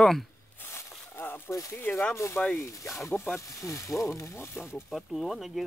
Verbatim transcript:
Ah, pues sí, llegamos, va, y algo patudones, algo patudones llegamos.